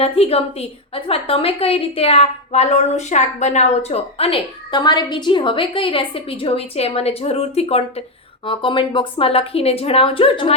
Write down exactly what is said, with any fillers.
નથી ગમતી અથવા તમે કઈ રીતે આ વાલોળનું શાક બનાવો છો અને તમારે બીજી હવે કઈ રેસિપી જોવી છે મને જરૂરથી કોમેન્ટ બોક્સમાં લખીને જણાવજો.